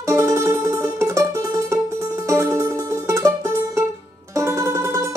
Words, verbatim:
(no speech)